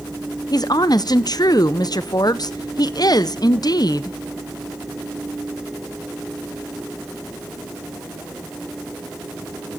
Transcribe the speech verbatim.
He's honest and true, Mister Forbes. He is, indeed.